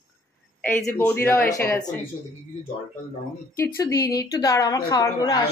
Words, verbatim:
এই যে বৌদিরাও এসে গেছে। কিছু দিইনি, একটু দাঁড়াও, আমার খাবার গুলো